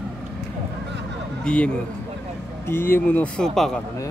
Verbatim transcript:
ビーエム ビーエム のスーパーカーだね。